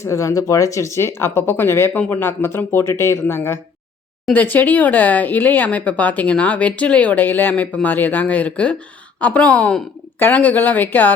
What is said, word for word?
இது வந்து பொழைச்சிருச்சு. அப்பப்போ கொஞ்சம் வேப்பம் புண்ணாக்கு மாத்திரம் போட்டுகிட்டே இருந்தாங்க. இந்த செடியோட இலை அமைப்பை பார்த்திங்கன்னா வெற்றிலையோட இலை அமைப்பு மாதிரியே தாங்க இருக்குது. அப்புறம் கிழங்குகள்லாம் வைக்க